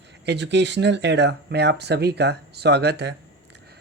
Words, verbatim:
Educational एडा में आप सभी का स्वागत है।